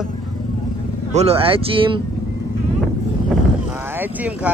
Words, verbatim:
बोलो ऐ चीम, ऐ चीम खा